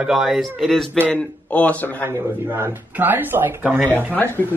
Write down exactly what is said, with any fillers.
Guys, it has been awesome hanging with you, man. Can I just like come here? Can I just quickly